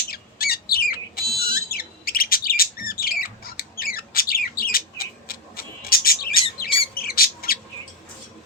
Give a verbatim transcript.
(no speech)